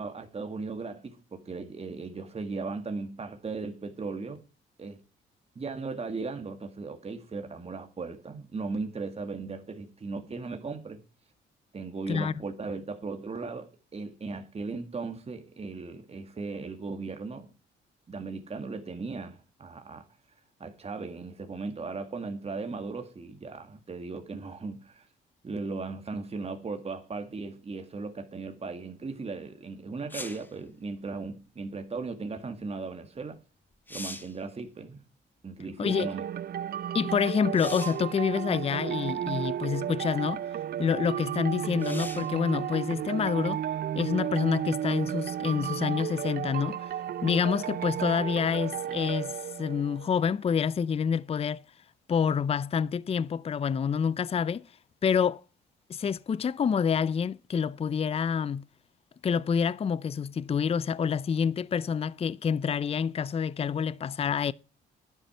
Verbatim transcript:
a Estados Unidos gratis, porque eh, ellos se llevaban también parte del petróleo, eh, ya no le estaba llegando. Entonces, ok, cerramos las puertas, no me interesa venderte, si, si no quieres no me compres. Tengo yo las Claro. puertas abiertas por otro lado. El- en aquel entonces el, ese, el gobierno de americano le temía a, a- a Chávez en ese momento. Ahora con la entrada de Maduro, sí, ya te digo que no, le lo han sancionado por todas partes y, es- y eso es lo que ha tenido el país en crisis. La- en, en una caída, pues, mientras, un- mientras Estados Unidos tenga sancionado a Venezuela, lo mantendrá así, pues, en crisis Oye, económica. y por ejemplo, o sea, tú que vives allá y, y, pues escuchas, ¿no? Lo, lo que están diciendo, ¿no? Porque bueno, pues este Maduro es una persona que está en sus, en sus años sesenta, ¿no? Digamos que pues todavía es, es mm, joven, pudiera seguir en el poder por bastante tiempo, pero bueno, uno nunca sabe, pero se escucha como de alguien que lo pudiera, que lo pudiera como que sustituir, o sea, o la siguiente persona que, que entraría en caso de que algo le pasara a él.